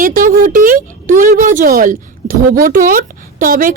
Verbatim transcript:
এ তো ঘটি তুলবো জল, ধোবো ঠোঁট তবে